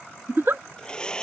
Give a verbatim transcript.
(no speech)